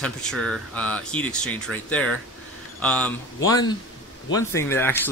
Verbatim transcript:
temperature uh, heat exchange right there. Um, one one thing that actually